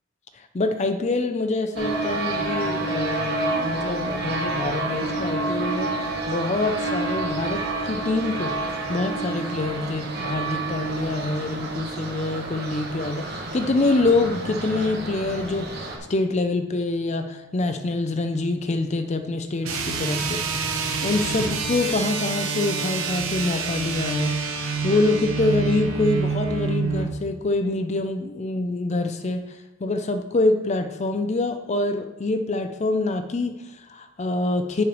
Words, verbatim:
But IPL मुझे ऐसा लगता है कि अ, मतलब अपना जो भारत देश है आईपीएल में बहुत सारे भारत की टीम को बहुत सारे प्लेयर थे। हार्दिक पांड्या है, रिंकू सिंह है, कुलदीप यादव, कितने लोग कितने प्लेयर जो स्टेट लेवल पे या नेशनल्स रणजी खेलते थे अपने स्टेट्स की तरफ से, उन सबको कहाँ कहाँ से उठा उठा के मौका दिया है। वो लोग कितने गरीब, कोई बहुत गरीब घर से, कोई मीडियम घर से, मगर सबको एक प्लेटफॉर्म दिया। और ये प्लेटफॉर्म ना कि अ, खे